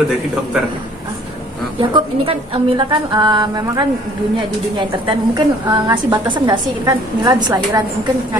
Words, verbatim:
dari dokter. Yakub, ini kan Mila kan uh, memang kan dunia di dunia entertain, mungkin uh, ngasih batasan nggak sih? Ini kan Mila habis lahiran, mungkin